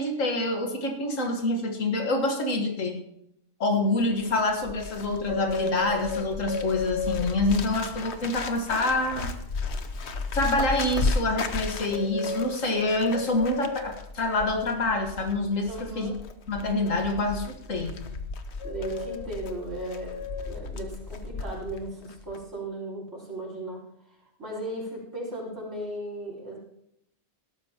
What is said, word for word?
de ter, eu fiquei pensando assim, refletindo, eu, eu gostaria de ter orgulho de falar sobre essas outras habilidades, essas outras coisas assim minhas, então acho que eu vou tentar começar a trabalhar isso, a reconhecer isso, não sei, eu ainda sou muito atrelada ao trabalho, sabe? Nos meses que eu fiquei de maternidade eu quase surtei. Eu que entendo, é, deve ser complicado mesmo essa situação, né? Eu não posso imaginar. Mas aí eu fico pensando também,